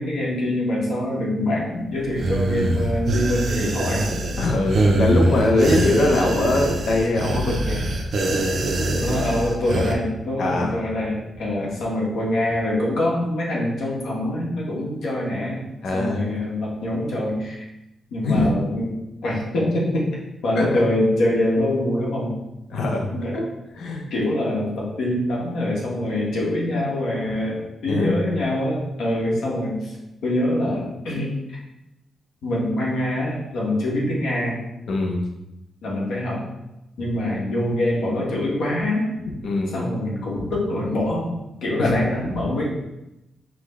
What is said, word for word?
cái em kia, nhưng mà sau đó được bạn giới thiệu cho em uh, Duy Minh cái điện thoại. Ừ. Là lúc mà giới thiệu đó là ông ở đây, ông ở Bình Nha. Nó ở tôi ở đây, nó à. tôi ở đây. À, xong rồi qua Nga rồi cũng có mấy thằng trong phòng ấy, nó cũng chơi nè, xong à. rồi lập nhóm chơi, nhưng mà và nó chơi chơi game nó vui lắm không? À. Kiểu là tập team đánh rồi xong rồi chửi nhau rồi đi với nhau á. Ờ, xong rồi tôi nhớ là mình qua Nga á, là mình chưa biết tiếng Nga, ừ. là mình phải học, nhưng mà vô game bọn nó chửi quá, ừ. xong rồi mình cũng tức rồi bỏ, kiểu là đang đánh bỏ biết